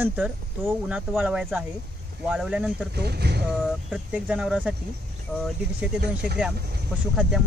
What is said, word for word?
नंतर तो उन्हात वाळवायचा आहे। वाळवल्यानंतर तो प्रत्येक जनावरासाठी दीडशे ते दोनशे ग्रॅम पशुखाद्यामध्ये